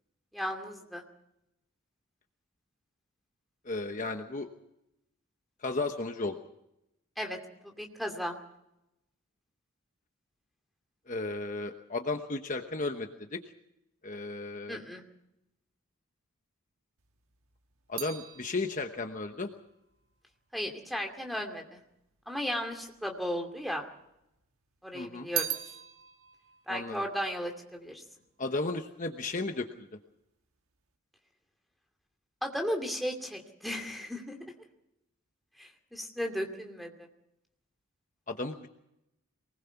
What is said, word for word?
Yalnızdı. Eee, yani bu kaza sonucu oldu. Evet, bu bir kaza. Eee, adam su içerken ölmedi dedik. Eee, Mm-mm. adam bir şey içerken mi öldü? Hayır, içerken ölmedi. Ama yanlışlıkla boğuldu ya. Hı Orayı hı. biliyoruz. Belki Anladım. oradan yola çıkabilirsin. Adamın üstüne bir şey mi döküldü? Adamı bir şey çekti. Üstüne dökülmedi. Adamı bir